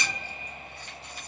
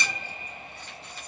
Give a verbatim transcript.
(no speech)